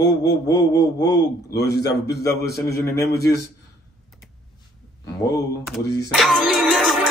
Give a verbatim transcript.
Whoa, whoa, whoa, whoa, whoa. Lord Jesus, I rebuke the devil, sinners in the name of Jesus. Whoa, what is he saying?